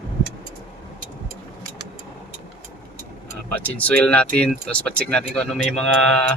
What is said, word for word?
Uh, pa-change oil natin, tapos pa-check natin kung ano may mga